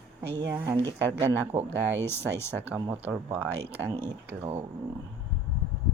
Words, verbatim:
Ayan, gikarga na ko guys sa isa ka motorbike ang itlog.